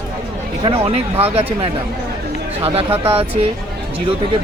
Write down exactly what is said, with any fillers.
এখানে অনেক ভাগ আছে ম্যাডাম, সাদা খাতা আছে, জিরো থেকে